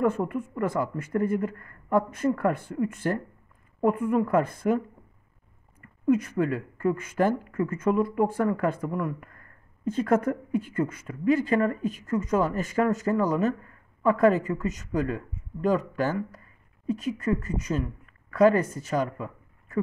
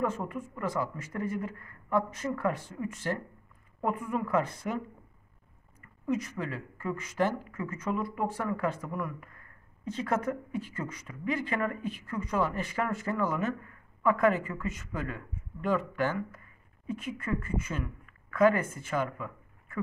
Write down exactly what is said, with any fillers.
Burası otuz, burası altmış derecedir. altmışın karşısı üç ise otuzun karşısı üç bölü kök üçten kök üç olur. doksanın karşısı bunun iki katı iki kök üçtür. Bir kenarı iki kök üç olan eşkenar üçgenin alanı a kare kök üç bölü dörtten iki kök üçün karesi çarpı